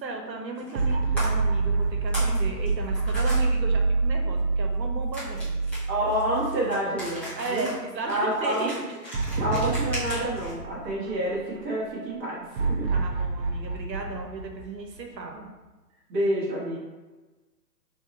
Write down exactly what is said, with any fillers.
Celta, minha mãe tá me ligando, amiga, eu vou ter que atender. Eita, mas quando ela me liga eu já fico nervosa, porque alguma bomba vem. Ó, a ansiedade aí. É, exatamente. A última não é nada não. Atende ela e fica, fica em paz. Tá bom, amiga. Obrigadão, viu? Depois a gente se fala. Beijo, amiga.